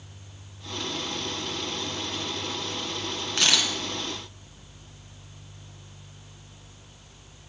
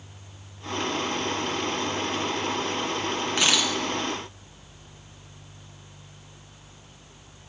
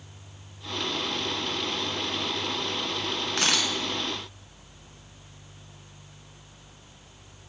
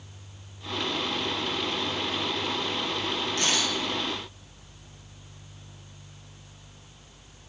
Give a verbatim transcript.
(no speech)